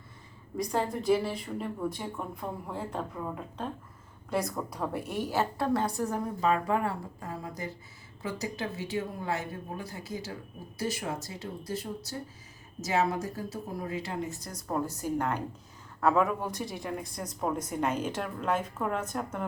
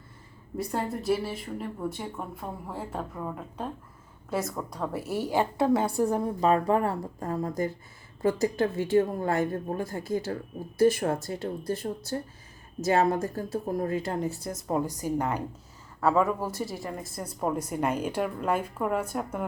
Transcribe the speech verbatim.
বিস্তারিত জেনে শুনে বুঝে কনফার্ম হয়ে তারপর অর্ডারটা প্লেস করতে হবে। এই একটা মেসেজ আমি বারবার আমাদের প্রত্যেকটা ভিডিও এবং লাইভে বলে থাকি। এটার উদ্দেশ্য আছে, এটার উদ্দেশ্য হচ্ছে যে আমাদের কিন্তু কোনো রিটার্ন এক্সচেঞ্জ পলিসি নাই। আবারও বলছি, রিটার্ন এক্সচেঞ্জ পলিসি নাই। এটার লাইভ করা আছে, আপনারা